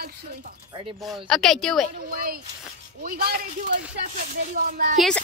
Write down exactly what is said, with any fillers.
Actually. Ready, boys. Okay, do it. We gotta do a separate video on that. Here's